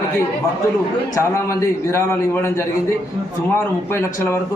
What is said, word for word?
భక్తులు చాలా మంది విరాళాలు ఇవ్వడం జరిగింది. సుమారు ముప్పై లక్షల వరకు